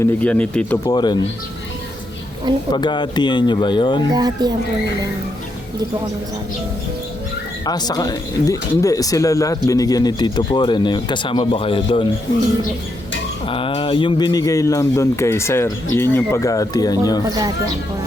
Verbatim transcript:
Binigyan ni Tito Poren. Ano po? Paghahatian nyo ba yun? Paghahatian po nila. Hindi po kami sabi. Ah, saka, hindi, hindi, sila lahat binigyan ni Tito Poren. Eh. Kasama ba kayo doon? Hindi po. Ah, yung binigay lang doon kay Sir, yun yung paghahatian nyo? Paghahatian po.